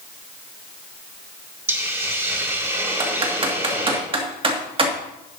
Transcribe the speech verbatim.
(no speech)